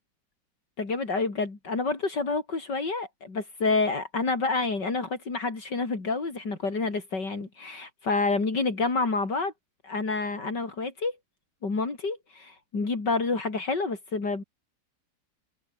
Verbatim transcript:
ده جامد قوي بجد. انا برضو شبهكوا شويه، بس آه، انا بقى يعني انا واخواتي ما حدش فينا متجوز، احنا كلنا لسه يعني. فلما نيجي نتجمع مع بعض، انا انا واخواتي ومامتي، نجيب برضو حاجه حلوه بس.